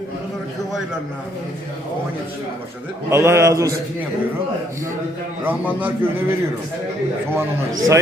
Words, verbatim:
Bunları kıvaylarına kovan yetiştirmeye başladık. Allah razı olsun. Rahmanlar Köyü'ne veriyorum soğanımı.